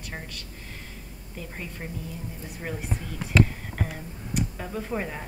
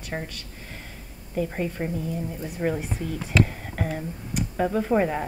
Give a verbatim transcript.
church. They prayed for me, and it was really sweet. Um, but before that,